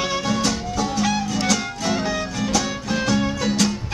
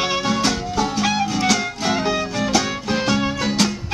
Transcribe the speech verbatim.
(no speech)